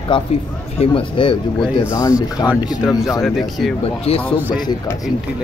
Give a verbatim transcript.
काफ़ी फेमस है, जो बोलते हैं रांड घाट की तरफ जा रहे हैं। देखिए बच्चे सो बसे का